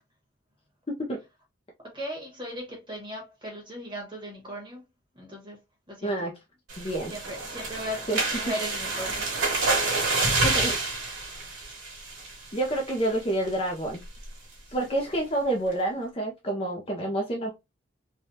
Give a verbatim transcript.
Ok, y soy de que tenía peluches gigantes de unicornio. Entonces, lo siento. Ah, bien. Siempre, siempre voy a escoger el unicornio. Yo creo que yo elegiría el dragón. Porque es que eso de volar, no sé, como que me emocionó.